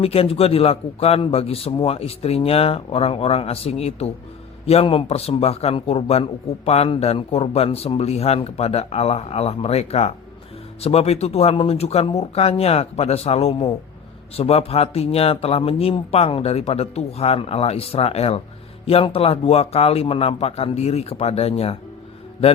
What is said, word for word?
Demikian juga dilakukan bagi semua istrinya orang-orang asing itu yang mempersembahkan kurban ukupan dan kurban sembelihan kepada Allah-Allah mereka. Sebab itu Tuhan menunjukkan murkanya kepada Salomo, sebab hatinya telah menyimpang daripada Tuhan Allah Israel, yang telah dua kali menampakkan diri kepadanya.